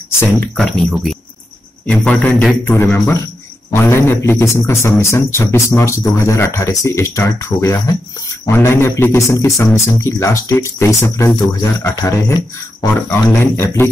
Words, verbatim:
Send करनी होगी। Important date to remember, online application का सबमिशन छब्बीस मार्च दो हज़ार अठारह से स्टार्ट हो गया है। ऑनलाइन एप्लीकेशन की सबमिशन की लास्ट डेट तेईस अप्रैल दो हज़ार अठारह है और ऑनलाइन एप्लीकेशन